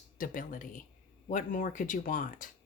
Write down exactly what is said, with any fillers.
stability. What more could you want?